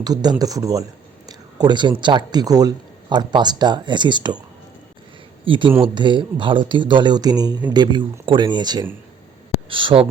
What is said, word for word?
দুর্দান্ত ফুটবল করেছেন, চারটি গোল আর পাঁচটা অ্যাসিস্টও। ইতিমধ্যে ভারতীয় দলেও তিনি ডেবিউ করে নিয়েছেন। সব